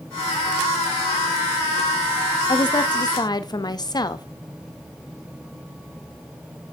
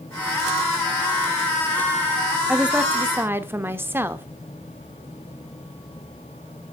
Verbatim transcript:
I was left to decide for myself